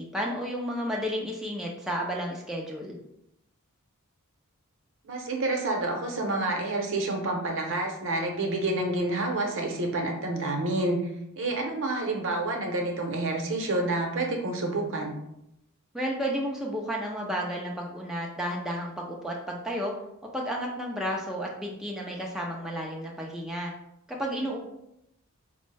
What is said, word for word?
Ipan o yung mga madaling isingit sa abalang schedule? Mas interesado ako sa mga ehersisyong pampalakas na nagbibigay ng ginhawa sa isipan at damdamin. Eh, anong mga halimbawa ng ganitong ehersisyo na pwede kong subukan? Well, pwede mong subukan ang mabagal na pag-unat, dahan-dahang pag-upo at pagtayo, o pag-angat ng braso at binti na may kasamang malalim na paghinga. Kapag inuulit